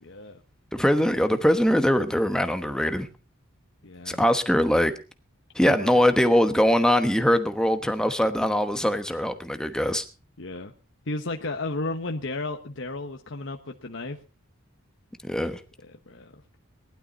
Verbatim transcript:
Yeah. The prisoner, yo, the prisoners, they were they were mad underrated. Yeah. Oscar, like, he had no idea what was going on. He heard the world turn upside down. All of a sudden, he started helping the good guys. Yeah. He was like, uh, I remember when Daryl Daryl was coming up with the knife? Yeah. Yeah, bro.